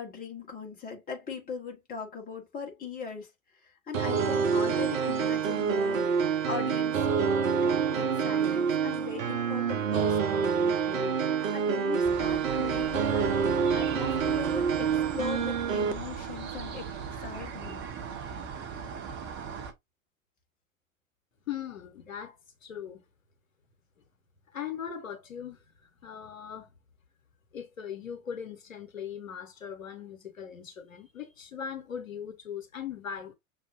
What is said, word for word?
a dream concert that people would talk about for years, and I can already imagine the audience sitting in silence and waiting for the first song to play. And when you start playing, the atmosphere will explode with emotions and excitement. Hmm, that's true. And what about you? Uh, if uh, you could instantly master one musical instrument, which one would you choose and why?